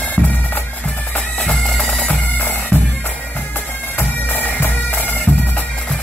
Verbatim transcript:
(no speech)